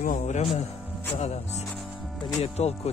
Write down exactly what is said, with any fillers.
Imamo vremena, nadam se da nije toliko